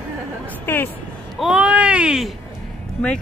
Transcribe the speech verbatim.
Stage. Uy! May